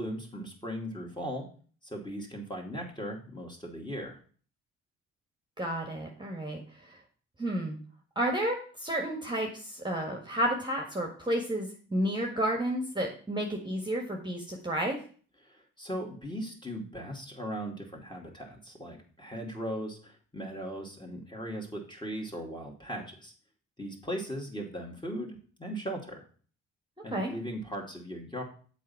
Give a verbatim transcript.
blooms from spring through fall, so bees can find nectar most of the year. Got it. All right. Hmm. Are there certain types of habitats or places near gardens that make it easier for bees to thrive? So, bees do best around different habitats like hedgerows, meadows, and areas with trees or wild patches. These places give them food and shelter. And Okay. leaving parts of your yard